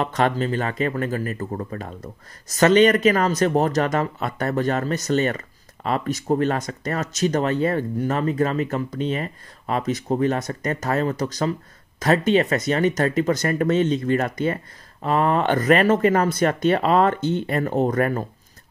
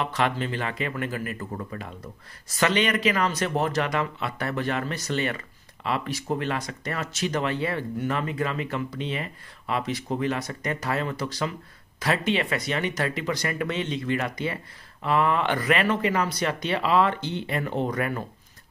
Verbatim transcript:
आप खाद में मिला के अपने गन्ने टुकड़ों पे डाल दो। स्लेयर के नाम से बहुत ज़्यादा आता है बाजार में, स्लेयर, आप इसको भी ला सकते हैं, अच्छी दवाई है, नामी ग्रामी कंपनी है, आप इसको भी ला सकते हैं। थायोमेथोक्सम थर्टी एफ एस यानी थर्टी परसेंट में ये लिक्विड आती है। आ, रेनो के नाम से आती है, R E N O, Reno,